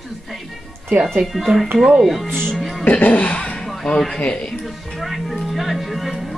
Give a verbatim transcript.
Yeah, take their clothes. Okay.